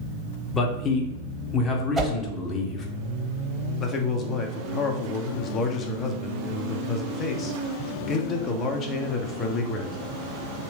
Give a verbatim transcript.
But he, we have reason to believe. Leffingwell's wife, a powerful woman as large as her husband and with a pleasant face, gave Nick a large hand and a friendly grin.